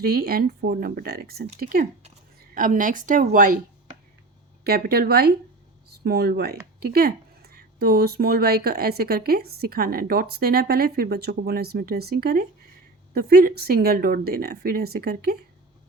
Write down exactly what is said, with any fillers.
Three and four number direction, ठीक है। अब नेक्स्ट है Y, capital Y small Y, ठीक है। तो स्मॉल वाई का ऐसे करके सिखाना है, डॉट्स देना है पहले, फिर बच्चों को बोलना है इसमें ट्रेसिंग करें, तो फिर सिंगल डॉट देना है, फिर ऐसे करके